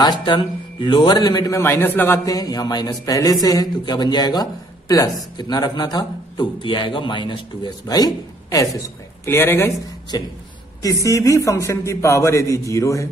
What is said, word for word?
Last term lower limit में minus लगाते हैं, यहाँ माइनस पहले से है तो क्या बन जाएगा प्लस, कितना रखना था टू, तो ये आएगा minus two S by S square. Clear है गाइस। चलिए, किसी भी फंक्शन की पावर यदि जीरो है